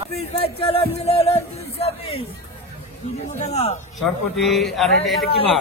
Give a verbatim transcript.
সরপটি আর এটা কি মাছ?